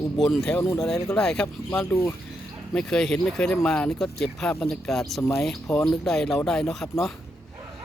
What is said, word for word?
อุบลแถวนู้นอะไรก็ได้ครับมาดูไม่เคยเห็นไม่เคยได้มานี่ก็เก็บภาพบรรยากาศสมัยพอนึกได้เราได้เนาะครับเนาะ